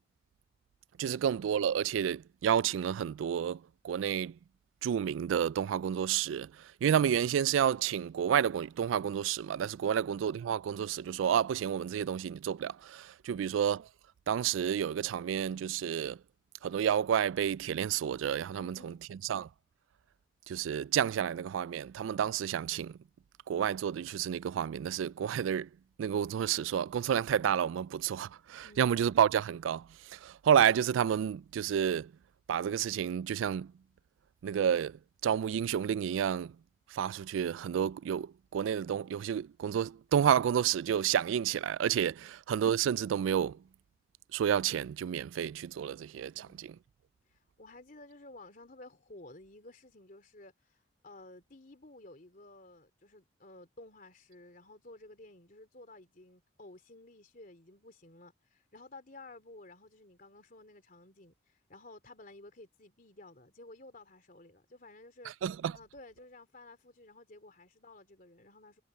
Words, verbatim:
就是更多了，而且邀请了很多国内著名的动画工作室，因为他们原先是要请国外的工动画工作室嘛，但是国外的工作动画工作室就说啊，不行，我们这些东西你做不了。就比如说当时有一个场面，就是很多妖怪被铁链锁着，然后他们从天上就是降下来那个画面，他们当时想请国外做的就是那个画面，但是国外的那个工作室说工作量太大了，我们不做，要么就是报价很高。后来就是他们就是把这个事情就像那个招募英雄令一样发出去，很多有国内的动游戏工作动画工作室就响应起来，而且很多甚至都没有说要钱，就免费去做了这些场景。我还记得就是网上特别火的一个事情，就是呃第一部有一个就是呃动画师，然后做这个电影就是做到已经呕心沥血已经不行了，然后到第二部，然后就是你刚刚说的那个场景，然后他本来以为可以自己毙掉的，结果又到他手里了，就反正就是、呃、对，就是这样翻来覆去，然后结果还是到了这个人，然后他说